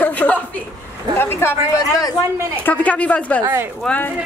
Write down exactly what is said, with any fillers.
Coffee. Coffee, coffee, right, buzz, buzz. One minute. Coffee, coffee, buzz, buzz. All right, one.